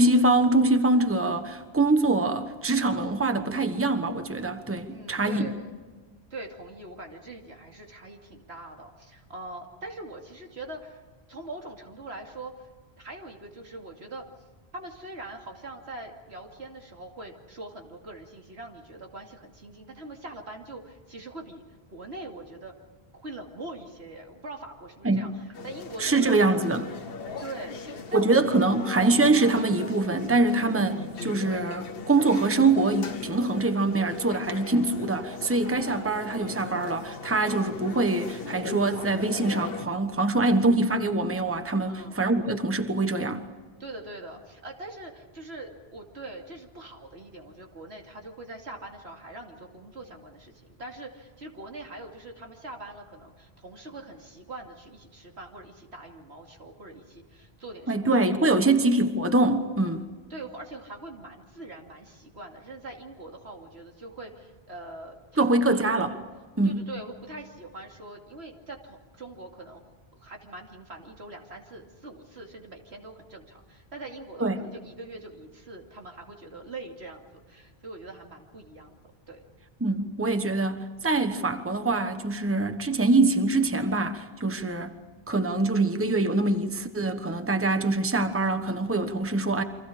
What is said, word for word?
西方中西方这个工作职场文化的不太一样吧，我觉得对差异。对，对，同意。我感觉这一点还是差异挺大的。呃，但是我其实觉得，从某种程度来说，还有一个就是，我觉得他们虽然好像在聊天的时候会说很多个人信息，让你觉得关系很亲近，但他们下了班就其实会比国内我觉得会冷漠一些耶。我不知道法国是不是这样，在英国的是这个样子的。对，我觉得可能寒暄是他们一部分，但是他们就是工作和生活平衡这方面做的还是挺足的，所以该下班他就下班了，他就是不会还说在微信上狂狂说，哎，你东西发给我没有啊？他们反正我的同事不会这样。对的，对的，呃，但是就是我对这是不好的一点，我觉得国内他就会在下班的时候还让你做工作相关的事情，但是其实国内还有就是他们下班了，可能同事会很习惯的去一起吃饭，或者一起打羽毛球，或者一起做点哎，什么对，会有一些集体活动，嗯。对，而且还会蛮自然、蛮习惯的。但是在英国的话，我觉得就会呃各回各家了，嗯。对对对，我不太喜欢说，因为在同中国可能还挺蛮频繁的，一周两三次、四五次，甚至每天都很正常。但在英国的话，可能就对。一个月就一次，他们还会觉得累这样子，所以我觉得还蛮不一样的。对，嗯，我也觉得在法国的话，就是之前疫情之前吧，就是可能就是一个月有那么一次，可能大家就是下班了，可能会有同事说，哎。